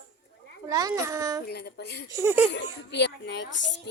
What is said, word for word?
Wala na. Wala na pala. Next.